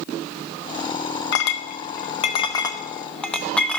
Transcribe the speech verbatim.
(no speech)